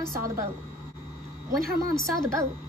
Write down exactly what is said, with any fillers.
saw the boat. When her mom saw the boat,